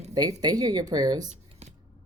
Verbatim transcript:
They, they hear your prayers.